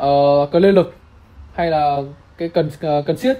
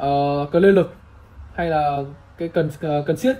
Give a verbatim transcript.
uh, clear lực hay là cái cần cần siết